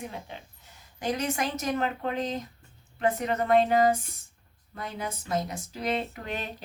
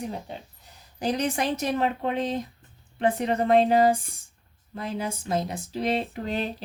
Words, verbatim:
Method. ಇಲ್ಲಿ sign change ಮಾಡ್ಕೊಳ್ಳಿ, plus ಇರೋದು minus minus minus two A to A